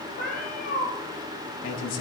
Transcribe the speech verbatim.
nineteen